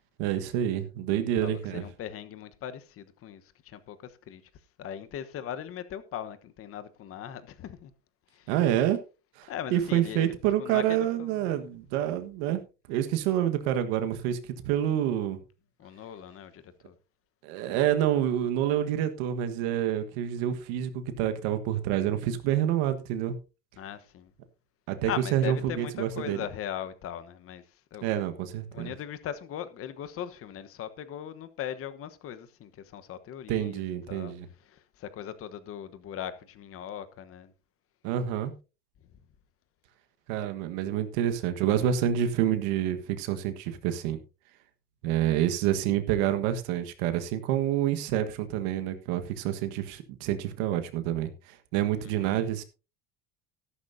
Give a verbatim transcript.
É isso aí. Doideira, Falou que seria um cara. perrengue muito parecido com isso, que tinha poucas críticas. Aí Interestelar ele meteu o pau, né? Que não tem nada com nada. Ah, é? É, mas E assim, foi ele, ele- feito por o tipo, não é que ele cara da, falou. da, né? Eu esqueci o nome do cara agora, mas foi escrito pelo. O Nolan, né? O diretor. É, não, o Nolan é o diretor, mas é, eu queria dizer o físico que, tá, que tava por trás. Era um físico bem renomado, entendeu? Ah, sim. Até Ah, que o mas Sérgio deve ter Foguete muita gosta coisa dele. real e tal, né? Mas É, não, com o, o Neil certeza. deGrasse Tyson, go- ele gostou do filme, né? Ele só pegou no pé de algumas coisas, assim, que são só teorias Entendi, e tal. entendi. Essa coisa toda do, do buraco de minhoca, né? Aham. Cara, ma- mas é muito interessante. Eu gosto bastante de filme de ficção científica, assim. É, esses, assim, me pegaram bastante, cara. Assim como o Inception também, né? Que é uma ficção científica, científica ótima também. Não é muito de Uhum. naves,